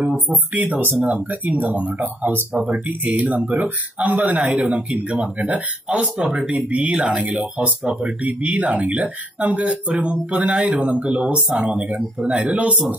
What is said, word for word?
Fifty thousand നമുക്ക് income വന്നു കേട്ടോ. ഹൗസ് പ്രോപ്പർട്ടി എയിൽ നമുക്കൊരു അമ്പതിനായിരം നമുക്ക് ഇൻകം വന്നിട്ടുണ്ട്. ഹൗസ് പ്രോപ്പർട്ടി ബിയിലാണെങ്കിലോ ഹൗസ് പ്രോപ്പർട്ടി ബിയിലാണെങ്കിൽ നമുക്ക് ഒരു മുപ്പതിനായിരം രൂപ നമുക്ക് ലോസ് ആണ് വന്നിരിക്കുന്നത്. മുപ്പതിനായിരം ലോസ് വന്നു.